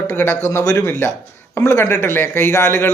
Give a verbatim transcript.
കിടക്കുന്നവരുമില്ല. നമ്മൾ കണ്ടിട്ടില്ലേ, കൈകാലുകൾ